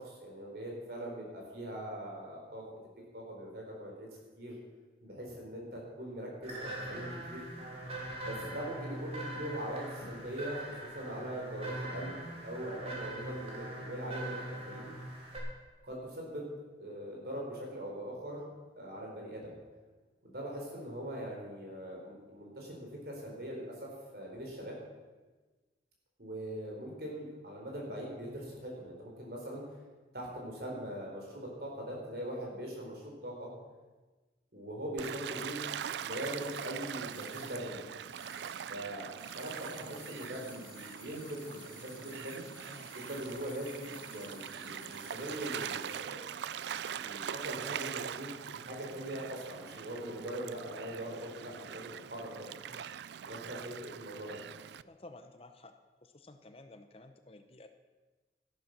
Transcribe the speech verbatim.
بُص، يعني لو جاية لك فعلًا بيبقى فيها طاقة بتدّيك طاقة، بيبقى فيها carbohydrates كتير، بحيث إن أنت تكون مركّز وكافيين كتير، بس ده ممكن يكون له عوامل سلبية خصوصًا على دوران القلب أو الأنظمة الكيميائية العالية من الكافيين، قد تسبب آآ ضرر بشكل أو بآخر آآ على البني آدم، وده لاحظت إن هو يعني م منتشر بفكرة سلبية للأسف بين الشباب. وممكن على المدى البعيد بيهدر صحتهم، يعني أنت ممكن مثلًا تحت مسمى مشروب الطاقة ده تلاقي واحد بيشرب مشروب طاقة وهو بيشربه بيه لا يملك أي مفعول تاني، فأنا بصراحة باحس إن ده بي بيهدر الإنسان جدًا، جدًا وهو لازم يعني يستغل الطاقة اللي هو بيشرب فيه حاجة يكون ليها طاقة، مش اللي هو مجرد أنا اللي هو باحط لأ أنا لازم أتحرك وأنت إيه رأيك في الموضوع ده؟ لأ طبعًا أنت معاك حق، خصوصًا كمان لمّا كمان تكون البيئة